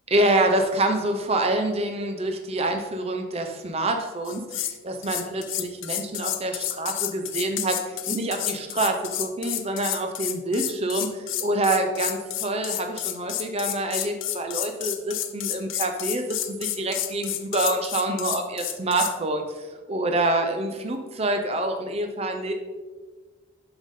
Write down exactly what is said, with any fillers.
Ja, ja, das kam so vor allen Dingen durch die Einführung der Smartphones, dass man plötzlich Menschen auf der Straße gesehen hat, die nicht auf die Straße gucken, sondern auf den Bildschirm. Oder ganz toll, habe ich schon häufiger mal erlebt, zwei Leute sitzen im Café, sitzen sich direkt gegenüber und schauen nur auf ihr Smartphone. Oder im Flugzeug auch 'n Ehepaar ne